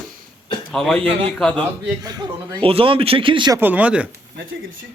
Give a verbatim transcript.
Havayı yeni yıkadım. Az bir ekmek var onu ben. O zaman bir çekiliş yapalım hadi. Ne çekilişi?